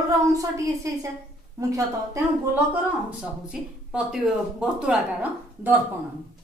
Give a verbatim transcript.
अंशटी से मुख्यतः तेणु गोलकर अंश हूँ प्रति वर्तुलाकार दर्पण।